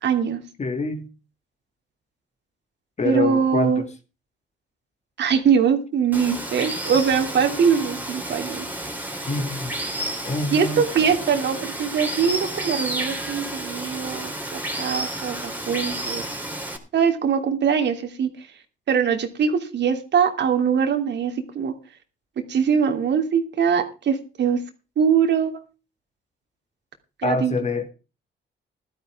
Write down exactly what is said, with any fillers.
años. Ok. Pero, Pero ¿cuántos? años, ni sé, o sea, fácil unos cinco años. Cinco. Y es tu Oh, fiesta, ¿no? Porque de aquí no te la reúnes con los amigos, a casa, o juntos, ¿sabes? Como cumpleaños y así. Pero no, yo te digo fiesta a un lugar donde hay así como muchísima música, que esté oscuro. ¿Y a ti? A C D.